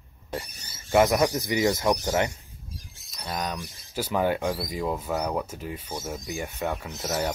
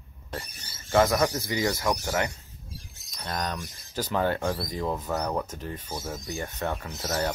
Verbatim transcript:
Guys, I hope this video has helped today. Um, just my overview of uh, what to do for the B F Falcon today. I